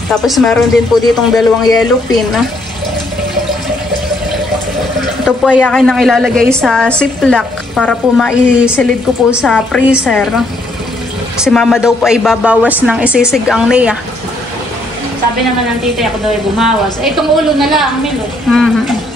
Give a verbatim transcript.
Tapos meron din po ditong dalawang yellow pin. Ito po ay akin nang ilalagay sa ziplock para po maisilid ko po sa freezer. Si mama daw po ay babawas ng isisig ang niya. Sabi naman ng tita, ako daw ay bumawas. Eh, itong ulo na lang, Milo. Mm-hmm.